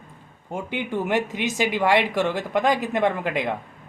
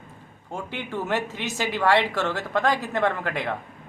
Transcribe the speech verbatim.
बयालीस में थ्री से डिवाइड करोगे तो पता है कितने बार में कटेगा?